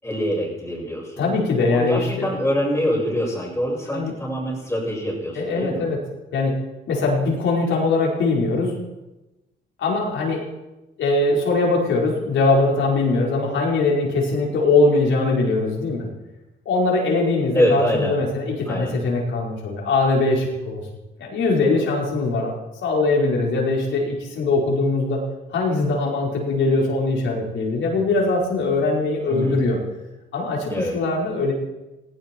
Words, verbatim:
Eleyerek gidebiliyorsun. Tabii ki de, O yani, gerçekten işte öğrenmeyi öldürüyor sanki. Orada sanki tamamen strateji E, yapıyorsun, değil evet, mi? evet. Yani, mesela bir konuyu tam olarak bilmiyoruz ama, hani, eee, soruya bakıyoruz, cevabını tam bilmiyoruz ama hangilerinin kesinlikle olmayacağını biliyoruz, değil mi? Onları elediğimizde Evet, karşımıza aynen. mesela iki tane Aynen. seçenek kalmış oluyor. A ve B şıkkı olsun. Yani yüzde elli şansımız var. Sallayabiliriz ya da, işte, ikisini de okuduğumuzda hangisi daha mantıklı geliyorsa onu işaretleyebiliriz. Ya, bu biraz aslında öğrenmeyi Hı hı. öldürüyor ama açık Evet. koşullarda öyle